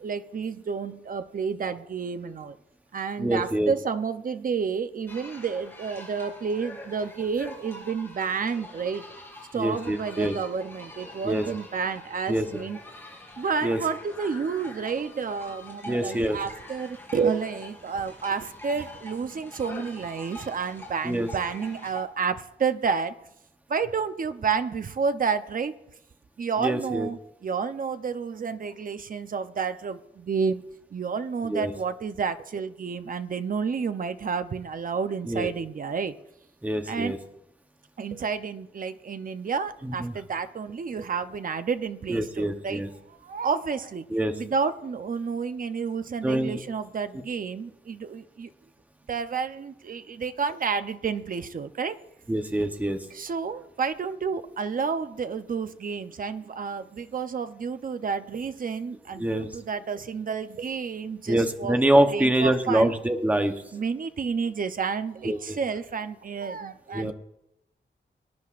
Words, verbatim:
like please don't uh, play that game and all. And Yes, after yes. some of the day, even the uh, the play the game is been banned, right? Yes, Stopped yes, by the yes. government, it was Yes, been banned as yes, mean. But yes, what is the use, right, uh, Muhammad yes, Ali? yes, After uh, like uh, after losing so many lives and ban yes, banning uh, after that, why don't you ban before that, right? You all yes, yes, know, you all know the rules and regulations of that uh, game. You all know that yes, what is the actual game, and then only you might have been allowed yes, inside India, right? yes, And yes. inside in like in India, after that only you have been added in Play Yes, Store, yes, right? yes, Obviously, yes. without kno- knowing any rules and regulation Knowing, of that game, it, you, there weren't they can't add it in Play Store, correct? yes, yes, yes, So why don't you allow the, those games? And uh, because of due to that reason and due to yes, that a single game just yes. for Many of playing for teenagers fun, lost their lives. many teenagers and Yes, yes, itself and uh, and yeah,